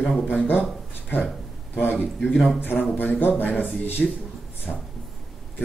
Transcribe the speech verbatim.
일이랑 곱하니까 십팔 더하기 육이랑 사랑 곱하니까 마이너스 이십삼.